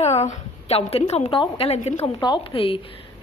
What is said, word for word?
trồng kính không tốt, cái len kính không tốt thì